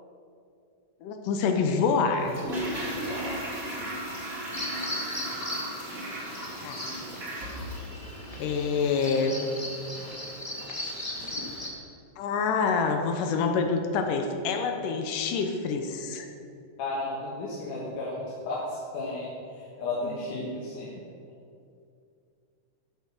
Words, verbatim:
ela consegue voar. É... Ah, vou fazer uma pergunta talvez. Ela tem chifres? Cara, isso mesmo, que era muito fácil. Tem. Ela tem chifre, sim.